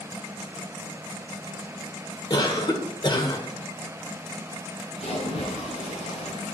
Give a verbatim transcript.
(no speech)